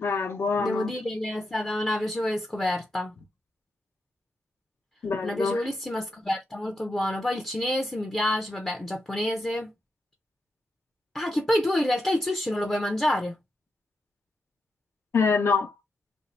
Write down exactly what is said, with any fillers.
Eh, Devo buono, dire che è stata una piacevole scoperta, una bello. piacevolissima scoperta, molto buono. Poi il cinese mi piace, vabbè, il giapponese. Ah, che poi tu in realtà il sushi non lo puoi mangiare. Eh, no.